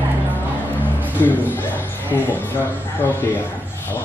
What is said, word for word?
คือครูผมก็ก็โอเคอ่ะ